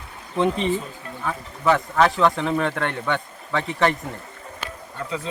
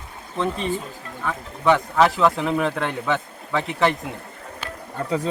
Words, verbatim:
कोणती बस आश्वासनं मिळत राहिले, बस बाकी काहीच नाही. आता